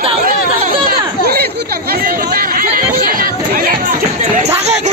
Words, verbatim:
Udah, udah, udah.